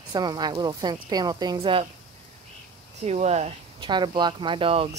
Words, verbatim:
some of my little fence panel things up to uh, try to block my dogs